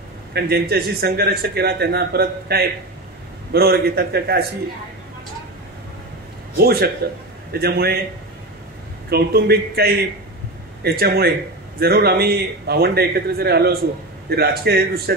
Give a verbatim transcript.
कारण ज्यांच्याशी संघर्ष केला त्यांना परत काय बरोबर घेतात का काय अशी होऊ शकतं. त्याच्यामुळे कौटुंबिक काही याच्यामुळे जरूर आम्ही भावंड एकत्र जरी आलो असो ते राजकीय दृष्ट्या